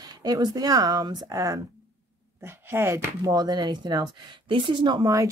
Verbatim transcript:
It was the arms and the head more than anything else. This is not my